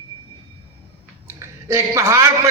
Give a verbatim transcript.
एक पहाड़ पर